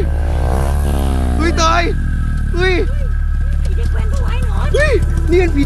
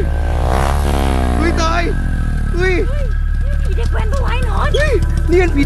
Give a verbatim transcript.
Ui Tơi. Ui. Đi quên tôi quay nữa. Ui, đi